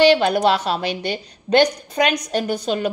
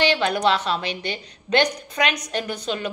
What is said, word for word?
வலுவாக அமைந்து best friends என்று சொல்லும்